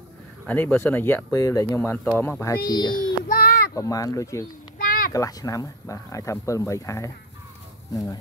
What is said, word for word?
anh ấy bữa sau này dẹp pe để nhung ăn to mà hai chia còn man đôi chiều cái lạch nắm mà ai thầm pơn bảy hai rồi